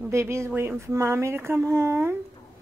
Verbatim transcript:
Baby's waiting for mommy to come home.